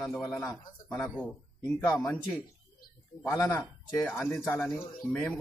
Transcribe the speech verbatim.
అందువలన మనకు ఇంకా మంచి పాలన చే అందించాలని మేము